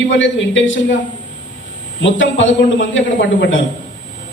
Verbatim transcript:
ఇవ్వలేదు ఇంటెన్షన్గా. మొత్తం పదకొండు మంది అక్కడ పట్టుబడ్డారు.